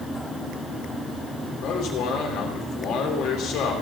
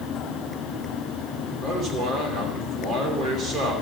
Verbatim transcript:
That is why I have to fly away south.